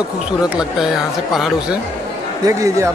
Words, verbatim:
खूबसूरत लगता है यहाँ से पहाड़ों से, देख लीजिए आप।